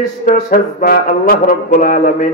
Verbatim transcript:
সেজদা আল্লাহ রাব্বুল আলামিন